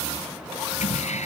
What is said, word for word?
(no speech)